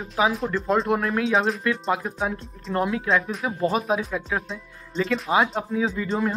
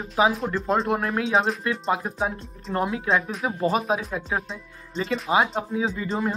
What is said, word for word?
पाकिस्तान को डिफॉल्ट होने में या फिर पाकिस्तान की इकोनॉमिक क्राइसिस में बहुत सारे फैक्टर्स हैं, लेकिन आज अपनी इस वीडियो में